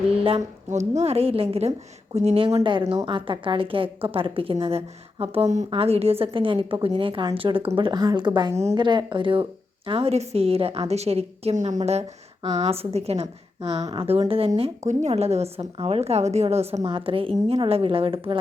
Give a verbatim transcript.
എല്ലാം ഒന്നും അറിയില്ലെങ്കിലും കുഞ്ഞിനെയും കൊണ്ടായിരുന്നു ആ തക്കാളിക്കായൊക്കെ പറിപ്പിക്കുന്നത്. അപ്പം ആ വീഡിയോസൊക്കെ ഞാനിപ്പോൾ കുഞ്ഞിനെ കാണിച്ചു കൊടുക്കുമ്പോൾ ആൾക്ക് ഭയങ്കര ഒരു ആ ഒരു ഫീല് അത് ശരിക്കും നമ്മൾ ആസ്വദിക്കണം. അതുകൊണ്ട് തന്നെ കുഞ്ഞുള്ള ദിവസം, അവൾക്ക് അവധിയുള്ള ദിവസം മാത്രമേ ഇങ്ങനെയുള്ള വിളവെടുപ്പുകൾ